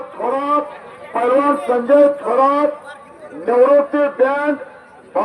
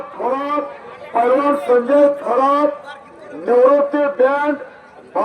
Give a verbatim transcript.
Thorat, Sanjay Thorat, Nivrutti band